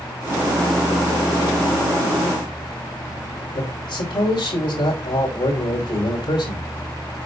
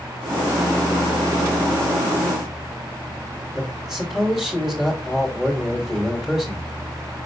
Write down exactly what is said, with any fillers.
But suppose she was not all ordinary female person.